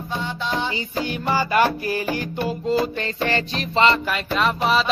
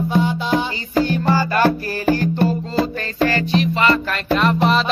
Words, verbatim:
safada. Em cima daquele toco tem sete facas encravadas.